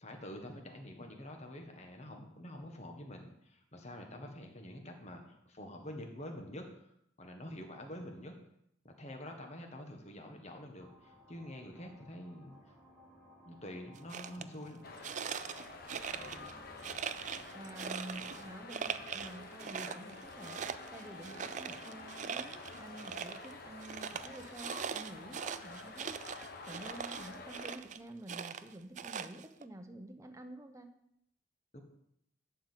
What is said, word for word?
Phải tự tao phải trải nghiệm qua những cái đó tao mới biết là, à, nó hổng nó hông có phù hợp với mình, rồi sau này tao mới phát hiện ra những cái cách mà phù hợp với nh với mình nhất, hoặc là nó hiệu quả với mình nhất, là theo cái đó tao mới thấy tao mới thực sự giỏi giỏi lên được, chứ nghe người khác tao thấy nó tùy, nó nó nó hên xui lắm. Ờ, hả, bây giờ mà thay vì bạn một cái là thay vì định một cái kế hoạch ăn uống, ăn một bữa chính ăn có liên quan đến ăn Mỹ, bạn có thấy hình như ở công ty Việt Nam mình là sử dụng tiếng Anh Mỹ, ít khi nào sử dụng tiếng Anh Anh, phải hông ta? Đúng.